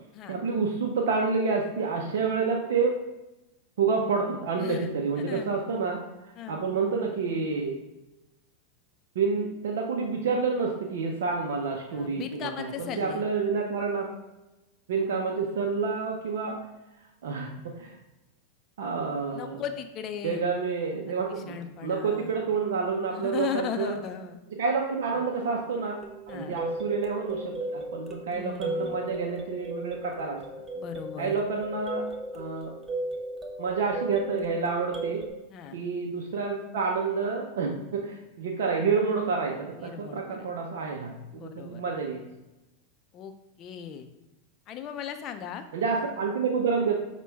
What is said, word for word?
की हां. आपली उत्सुकता ताणलेली असते. अशा वेळेला ते फुगा फोडतात अननेसेसरी. म्हणजे कसं असतं ना, हां. आपण म्हणतो ना, की बिन त्याला कोणी विचारलेलं नसतं, की हे सांग मला हां, स्टोरी किंवा काय. बिनकामाचे पण ते सल्ले. आपल्याला विनायक मरायला बिनकामाचे सल्ला किंवा अ, नको तिकडे. ते गावी तेव्हा अति शहाणपणा. नको तिकडे तोंड घालवून आपल्याला सांगणं म्हणजे काही लोकांचा आनंद कसा असतो ना, म्हणजे हां. ॲक्चुअली नाही म्हणू शकत आपण, पण काही लोकांचं मजा घेण्याचे वेगवेगळे प्रकार असतात. काही बरोबर. लोकांना अ, मजा अशी घेता घ्यायला आवडते, हां. की दुसऱ्यांचा आनंद हे कराय हिरमोड करायचा. तर तसा हिरमोड प्रकार करायचं. थोडासा आहे ना, खूप बरोबर. मजा यायची. ओके. आणि मग मला सांगा म्हणजे असं आणखीन एक उदाहरण देतो